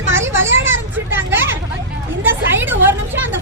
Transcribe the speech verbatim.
மாதிரி விளையாட ஆரம்பிச்சுட்டாங்க. இந்த சைடு ஒரு நிமிஷம் அந்த